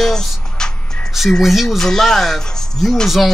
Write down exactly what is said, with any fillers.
See, when he was alive, you was on